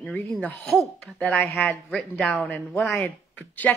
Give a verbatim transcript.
and reading the hope that I had written down and what I had projected